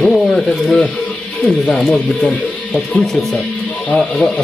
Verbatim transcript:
Ну, как бы, ну, не знаю, может быть, он подключится. А